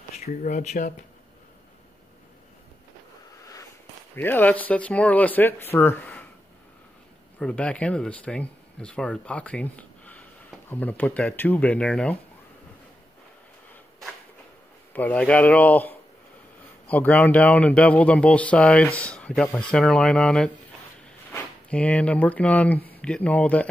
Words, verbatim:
street rod shop. But yeah, that's that's more or less it for for the back end of this thing as far as boxing. I'm gonna put that tube in there now. But I got it all all ground down and beveled on both sides. I got my center line on it. And I'm working on getting all that